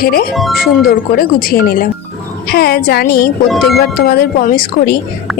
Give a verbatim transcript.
ছেড়ে সুন্দর করে গুছিয়ে নিলাম। হ্যাঁ জানি প্রত্যেকবার তোমাদের প্রমিস করি